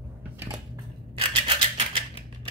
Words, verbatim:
(no speech)